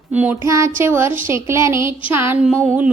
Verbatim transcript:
मोठ्या आचेवर शेकल्याने छान मऊ